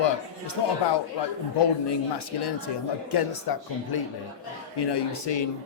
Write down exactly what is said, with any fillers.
work. It's not about like emboldening masculinity. I'm against that completely. You know, you've seen